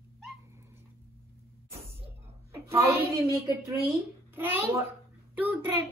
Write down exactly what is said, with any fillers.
How do we make a train? Train. What? Two train.